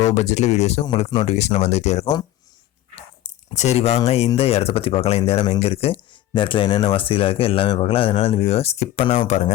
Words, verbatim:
Low பட்ஜெட்டில் வீடியோஸும் உங்களுக்கு நோட்டிஃபிகேஷனில் வந்துகிட்டே இருக்கும். சரி வாங்க இந்த இடத்த பற்றி பார்க்கலாம். இந்த இடம் எங்கே இருக்குது, இந்த இடத்துல என்னென்ன வசதிகளாக இருக்குது எல்லாமே பார்க்கலாம். அதனால் இந்த வீடியோவை ஸ்கிப் பண்ணாமல் பாருங்கள்.